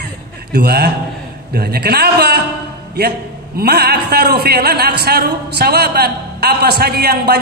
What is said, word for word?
Dua, duanya. Kenapa? Ya, ma aktsaru fi'lan aktsaru sawaban. Apa saja yang banyak